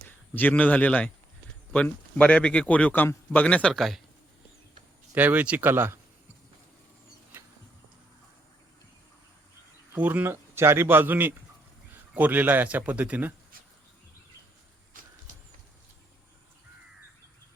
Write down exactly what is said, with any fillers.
जीर्ण झालेला आहे, पण बऱ्यापैकी कोरीव काम बघण्यासारखं आहे. त्यावेळची कला पूर्ण चारी बाजूनी कोरलेला आहे अशा पद्धतीनं.